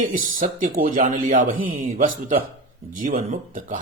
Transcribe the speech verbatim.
इस सत्य को जान लिया वहीं वस्तुतः जीवन मुक्त कहा